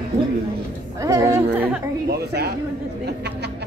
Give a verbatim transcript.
What was that?